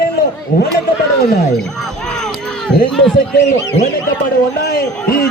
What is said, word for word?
వెనుకబడి ఉన్నాయి. రెండు సెకండ్లు వెనుకబడి ఉన్నాయి. ఈ